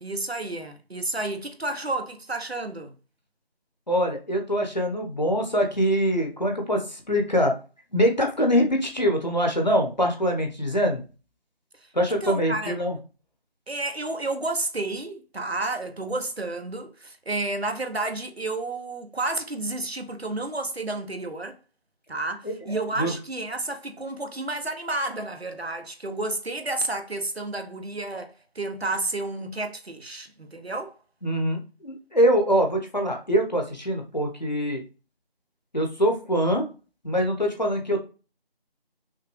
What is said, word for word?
Isso aí, isso aí. O que que tu achou? O que que tu tá achando? Olha, eu tô achando bom, só que como é que eu posso explicar? Meio que tá ficando repetitivo, tu não acha não? Particularmente dizendo? Tu acha que ficou Então, meio repetitivo, cara, não? é, eu, eu gostei, tá? Eu tô gostando. É, na verdade, eu quase que desisti porque eu não gostei da anterior, tá? E eu acho que essa ficou um pouquinho mais animada, na verdade. Que eu gostei dessa questão da guria tentar ser um catfish, entendeu? Hum, eu, ó, vou te falar, eu tô assistindo porque eu sou fã, mas não tô te falando que eu